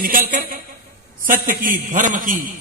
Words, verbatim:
निकलकर सत्य की, धर्म की,